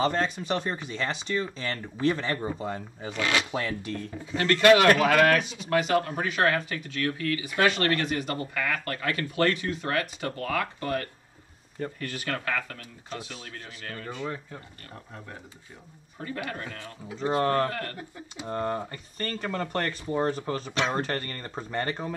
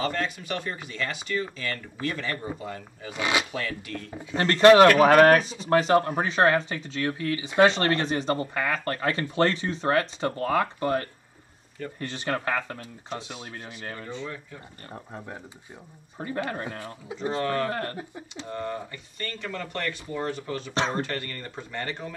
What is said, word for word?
Lavax himself here because he has to, and we have an aggro plan as like a plan D. And because I've Lavaxed myself, I'm pretty sure I have to take the Geopede, especially because he has double path. Like, I can play two threats to block, but yep. he's just going to path them and constantly just, be doing damage. Go away. Yep. Yep. How, how bad does it feel? Pretty bad right now. We'll draw. Pretty bad. Uh, I think I'm going to play Explorer as opposed to prioritizing getting the Prismatic Omen.